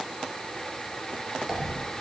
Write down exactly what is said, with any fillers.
(no speech)